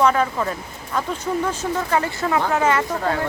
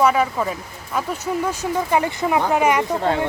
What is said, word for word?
Order করেন। এত সুন্দর সুন্দর কালেকশন আপনারা এত কমে